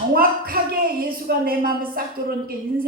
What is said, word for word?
정확하게 예수가 내 마음에 싹 들어오니까 인생